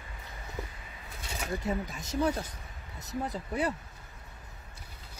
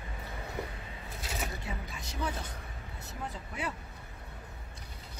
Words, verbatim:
이렇게 하면 다 심어졌어. 다 심어졌고요.